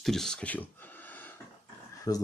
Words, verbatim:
Четыре соскочил.